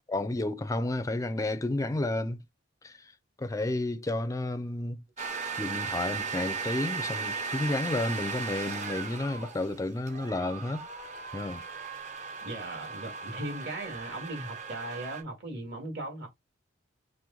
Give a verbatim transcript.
Còn ví dụ còn không á, phải răn đe cứng rắn lên, có thể cho nó dùng điện thoại một ngày một tiếng, xong cứng rắn lên, đừng có mềm mềm với nó, bắt đầu từ từ nó nó lờn hết, hiểu không? Giờ gặp thêm cái là ổng đi học trời, ổng học cái gì mà ổng cho ổng học.